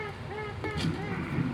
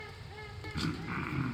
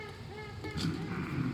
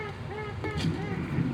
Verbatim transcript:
(no speech)